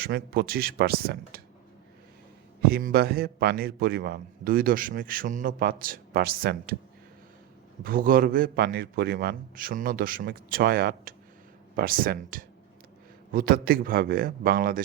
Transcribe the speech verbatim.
দশমিক পঁচিশ পার্সেন্ট। হিমবাহে পানির পরিমাণ দুই দশমিক শূন্য পাঁচ পার্সেন্ট। ভূগর্ভে পানির পরিমাণ শূন্য দশমিক ছয় আট পার্সেন্ট। ভূতাত্ত্বিকভাবে বাংলাদেশ